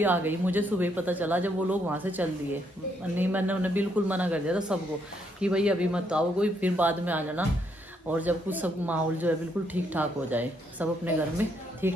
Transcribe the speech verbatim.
आ गई। मुझे सुबह ही पता चला जब वो लोग वहाँ से चल दिए। नहीं, मैंने उन्हें बिल्कुल मना कर दिया था सबको कि भाई अभी मत आओ कोई, फिर बाद में आ जाना। और जब कुछ सब माहौल जो है बिल्कुल ठीक ठाक हो जाए, सब अपने घर में ठीक